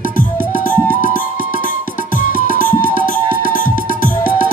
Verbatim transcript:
(no speech)